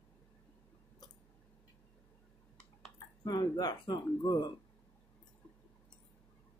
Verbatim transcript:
Finally got something good.